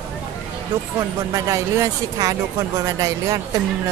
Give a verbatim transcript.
ดูคนบนบันไดเลื่อนสิคะดูคนบนบันไดเลื่อนเต็มเลย